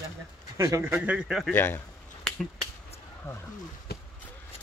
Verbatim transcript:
Ya, ya. Ya, ya.